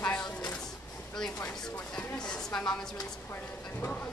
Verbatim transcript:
child, it's really important to support them because my mom is really supportive. And